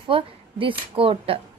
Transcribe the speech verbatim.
this coat.